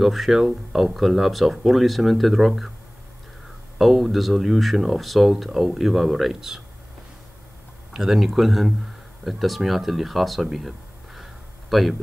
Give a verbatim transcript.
of shell أو collapse of poorly cemented rock أو dissolution of salt أو evaporates. هذني كلهن التسميات اللي خاصة بها. طيب